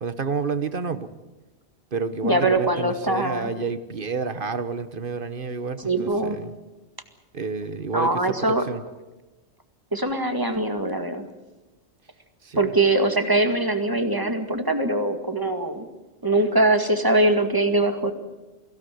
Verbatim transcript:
Cuando está como blandita, no, pues. Pero que igual Ya, de pero repente, cuando no sé, está... ahí hay piedras, árboles entre medio de la nieve, igual, pues Sí, pues. entonces, eh, igual hay que No, usar eso, protección. eso me daría miedo, la verdad. Sí, pues. Porque, o sea, caerme en la nieve ya no importa, pero como nunca se sabe lo que hay debajo.